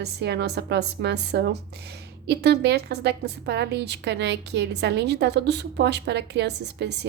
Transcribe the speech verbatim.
vai ser a nossa próxima ação. E também a Casa da Criança Paralítica, né? Que eles, além de dar todo o suporte para a criança especial,